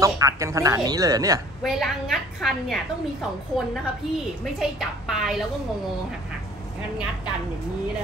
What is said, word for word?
ต้องอัดกันขนาดนี้เลยเนี่ยเวลางัดคันเนี่ยต้องมีสองคนนะคะพี่ไม่ใช่จับปลายแล้วก็งงๆหักๆงัดงัดกันอย่างนี้เลย